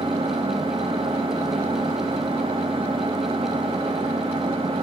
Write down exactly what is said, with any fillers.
(no speech)